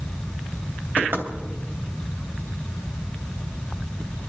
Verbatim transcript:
(no speech)